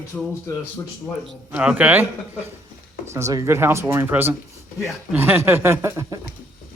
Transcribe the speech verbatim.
tools to switch the light bulb. Okay. Sounds like a good housewarming present. Yeah.